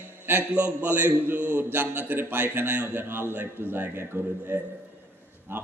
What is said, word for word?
এক লোক বলে হুজুর জান্নাতের পায়খানায়ও যেন আল্লাহ একটু জায়গা করে দেয়।